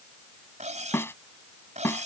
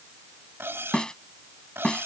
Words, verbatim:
(no speech)